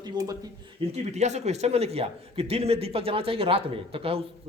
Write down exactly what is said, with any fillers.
मोमबत्ती। इनकी बिटिया से क्वेश्चन मैंने किया कि दिन में दीपक जलाना चाहिए कि रात में, तो कहा